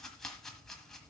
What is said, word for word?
(no speech)